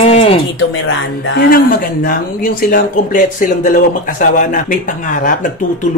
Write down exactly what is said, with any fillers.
mm. si Tito Miranda. Yan ang magandang, yung silang kompleto silang dalawang mag-asawa na may pangarap, nagtutulungan.